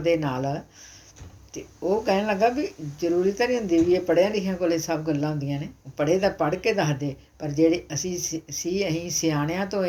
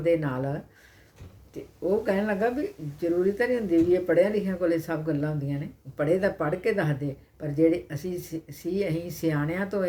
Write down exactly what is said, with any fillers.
ਦੇ ਨਾਲ ਤੇ ਉਹ ਕਹਿਣ ਲੱਗਾ ਵੀ ਜ਼ਰੂਰੀ ਤਾਂ ਨਹੀਂ ਹੁੰਦੀ ਵੀ ਇਹ ਪੜ੍ਹਿਆ ਲਿਖਿਆ ਕੋਲ ਸਭ ਗੱਲਾਂ ਹੁੰਦੀਆਂ ਨੇ, ਪੜ੍ਹੇ ਤਾਂ ਪੜ੍ਹ ਕੇ ਦੱਸਦੇ, ਪਰ ਜਿਹੜੇ ਅਸੀਂ ਸੀ ਅਸੀਂ ਸਿਆਣਿਆਂ ਤੋਂ